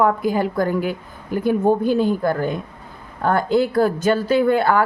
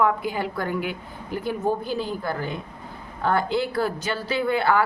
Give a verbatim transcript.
आपकी हेल्प करेंगे, लेकिन वो भी नहीं कर रहे हैं। एक जलते हुए आग